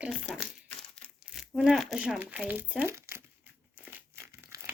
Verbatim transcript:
Краса. Вона жамкається.